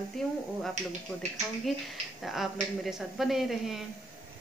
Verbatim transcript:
डालती हूँ और आप लोगों को दिखाऊंगी। आप लोग मेरे साथ बने रहें।